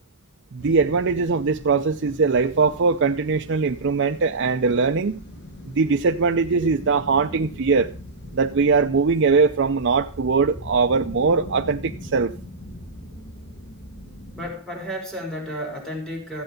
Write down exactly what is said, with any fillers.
The advantages of this process is a life of uh, continual improvement and learning. The disadvantages is the haunting fear that we are moving away from not toward our more authentic self. But perhaps and that uh, authentic uh,